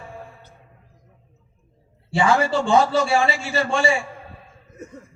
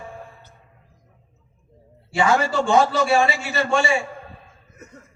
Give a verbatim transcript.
यहाँ में तो बहुत लोग हैं, अनेक लीडर बोले